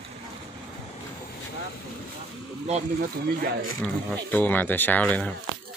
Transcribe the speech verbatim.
รอบนึงก็ถุงใหญ่ตู้มาแต่เช้าเลยนะครับ